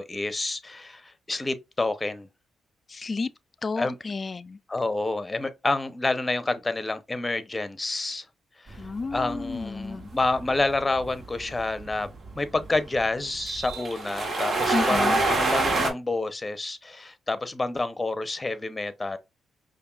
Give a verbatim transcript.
is sleep token. Sleep Um, token. oo, emer ang lalo na yung kanta nilang Emergence. Ang Hmm. ma malalarawan ko siya na may pagka-jazz sa una, tapos parang Mm. ang lamig ng boses, tapos bandang chorus heavy metal.